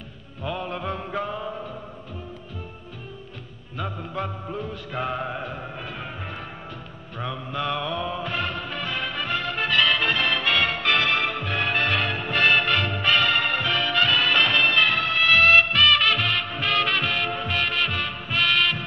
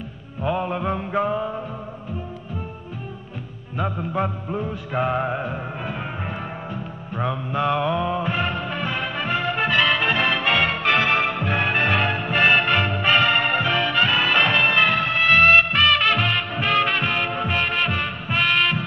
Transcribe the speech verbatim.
all of them gone, nothing but blue skies from now on.